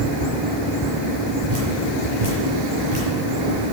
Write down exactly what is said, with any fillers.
(no speech)